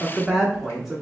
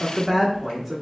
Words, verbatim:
the bad points of